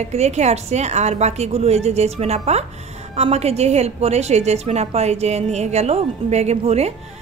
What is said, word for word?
রেখে আসছে। আর বাকিগুলো এই যে জেসমিন আপা আমাকে যে হেল্প করে সেই জেসমিন আপা এই যে নিয়ে গেল ব্যাগে ভরে।